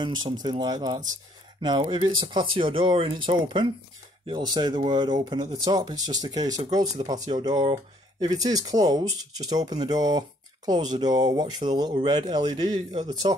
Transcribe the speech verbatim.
something like that. Now if it's a patio door and it's open, it'll say the word open at the top. It's just a case of go to the patio door. If it is closed, just open the door, close the door, watch for the little red L E D at the top